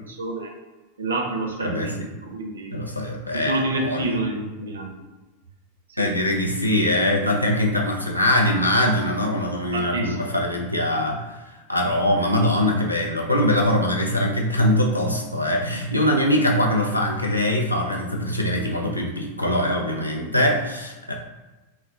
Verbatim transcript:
solo me e l'altro lo Eh beh sì, spero, quindi e lo so io. mi sono Eh, ha divertito voglia. negli ultimi anni. Eh, Sì. direi di sì, eh. Infatti anche internazionali, immagino, no? Quando devono venire comunque a Tantissimo. fare eventi a, a Roma, Madonna, che bello. Quello è un bel lavoro, ma deve essere anche tanto tosto, eh. Io ho una mia amica qua che lo fa anche lei, fa organizzatrice di eventi molto più in piccolo, eh, ovviamente.